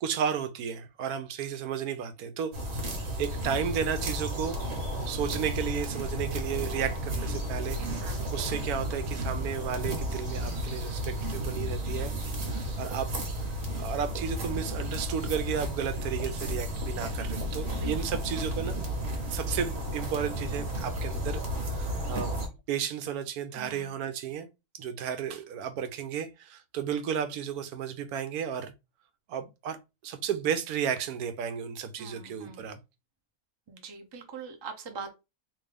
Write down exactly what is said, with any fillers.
कुछ और होती है और हम सही से समझ नहीं पाते हैं। तो एक टाइम देना चीज़ों को सोचने के लिए, समझने के लिए, रिएक्ट करने से पहले। उससे क्या होता है कि सामने वाले के दिल में आपके लिए रिस्पेक्ट भी बनी रहती है और आप और आप चीज़ों को मिसअंडरस्टूड करके आप गलत तरीके से रिएक्ट भी ना कर रहे हो। तो इन सब चीज़ों का ना सबसे इम्पोर्टेंट चीज़ है आपके अंदर पेशेंस होना चाहिए, धैर्य होना चाहिए। जो धैर्य आप रखेंगे तो बिल्कुल आप चीज़ों को समझ भी पाएंगे और अब और सबसे बेस्ट रिएक्शन दे पाएंगे उन सब चीज़ों के हुँ, ऊपर हुँ। आप। जी, बिल्कुल आपसे बात